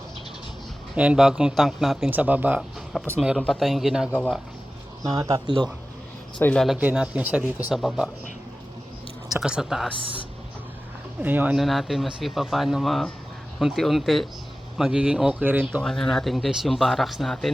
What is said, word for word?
Ayan, bagong tank natin sa baba. Tapos mayroon pa tayong ginagawa na tatlo. So ilalagay natin siya dito sa baba. Tsaka sa taas. Ayan yung ano natin, maski pa paano ma unti-unti magiging okay rin tong ano natin guys, yung barracks natin.